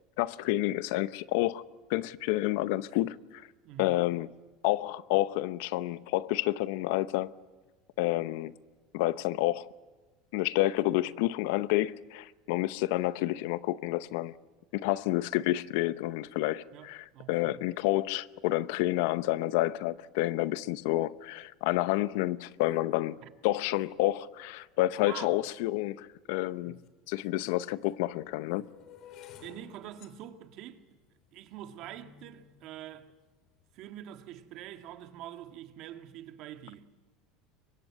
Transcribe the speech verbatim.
Krafttraining ist eigentlich auch prinzipiell immer ganz gut. Mhm. Ähm, auch, auch in schon fortgeschrittenem Alter, ähm, weil es dann auch eine stärkere Durchblutung anregt. Man müsste dann natürlich immer gucken, dass man ein passendes Gewicht wählt und vielleicht ja, äh, einen Coach oder einen Trainer an seiner Seite hat, der ihn da ein bisschen so an der Hand nimmt, weil man dann doch schon auch bei falscher Ausführung ähm, sich ein bisschen was kaputt machen kann. Ne? Ja, Nico, das ist ein super Tipp. Ich muss weiter. Äh, führen wir das Gespräch anders mal, ich melde mich wieder bei dir.